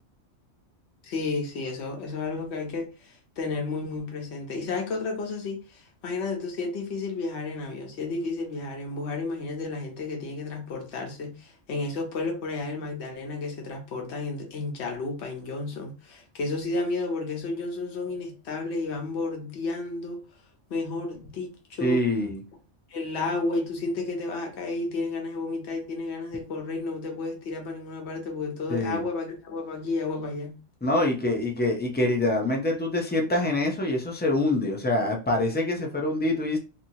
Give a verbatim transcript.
Sí, sí, eso, eso es algo que hay que tener muy, muy presente. Y sabes qué otra cosa, sí, imagínate tú, si es difícil viajar en avión, si es difícil viajar en bus, ahora imagínate la gente que tiene que transportarse en esos pueblos por allá del Magdalena que se transportan en, en chalupa, en Johnson, que eso sí da miedo porque esos Johnson son inestables y van bordeando, mejor dicho, Sí, el agua y tú sientes que te vas a caer y tienes ganas de vomitar y tienes ganas de correr y no te puedes tirar para ninguna parte porque todo es sí. agua para aquí, agua para aquí, agua para allá. No, y que, y que, y que literalmente tú te sientas en eso y eso se hunde. O sea, parece que se fuera a hundir. Tú dices,